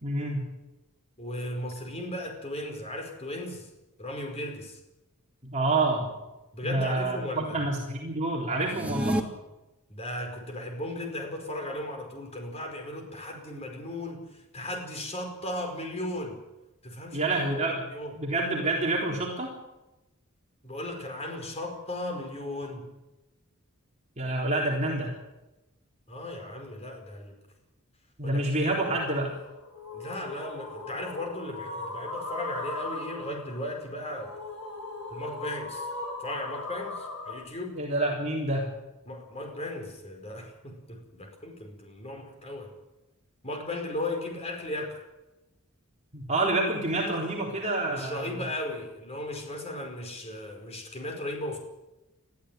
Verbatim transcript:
مم. ومصريين بقى التوينز، عارف التوينز رامي وجرجس؟ اه. ده بجد عارفهم الطبخة ولا؟ المسيحيين دول عارفهم والله. ده كنت بحبهم جدا، احب اتفرج عليهم على طول. كانوا بقى بيعملوا التحدي المجنون، تحدي الشطه بمليون، تفهمش يا لهوي، بيعملوا ده مليون. بجد بجد بياكلوا شطة؟ بقول لك كان عامل شطه مليون. يا لا، ده جنان ده. اه يا عم، لا ده ده ولا مش بيهابوا حد بقى. لا لا ما- انت عارف برضو اللي بح- كنت بحب اتفرج عليه قوي ايه لغايه دلوقتي بقى؟ الماك بانكس. اتفرج على الماك بانكس على يوتيوب. ايه ده؟ لا، مين ده؟ ما- ماك بانكس ده ده كنت من نوع محتوى. ماك بانج اللي هو يجيب اكل ياكل. اه، اللي بياكل كميات رهيبة كده. مش رهيبه قوي، اللي هو مش مثلا مش مش كميات رهيبه